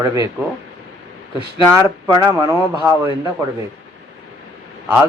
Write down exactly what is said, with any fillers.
ಕೊಡಬೇಕು. ಕೃಷ್ಣಾರ್ಪಣ ಮನೋಭಾವದಿಂದ ಕೊಡಬೇಕು.